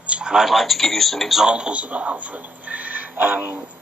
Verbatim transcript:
And I'd like to give you some examples of that, Alfred. Um,